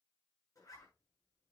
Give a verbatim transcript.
(no speech)